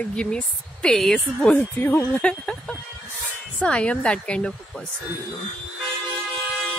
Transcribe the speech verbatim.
Give me space बोलती हूँ मैं. So I am that kind of a person, you know.